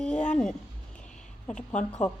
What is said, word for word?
เพื่อนรัตพรขอ